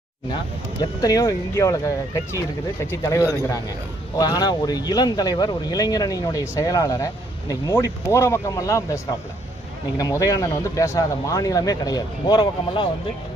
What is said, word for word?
எத்தனையோ இந்தியாவில் கட்சி இருக்குது, கட்சி தலைவர் இருக்கிறாங்க. ஆனால் ஒரு இளம் தலைவர், ஒரு இளைஞரணியினுடைய செயலாளரை இன்னைக்கு மோடி போகிற பக்கமெல்லாம் பேசுகிறாப்புல. இன்னைக்கு நம்ம உதயானன் வந்து பேசாத மாநிலமே கிடையாது. போகிற பக்கமெல்லாம் வந்து